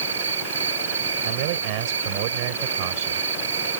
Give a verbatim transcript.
I merely ask from ordinary precaution.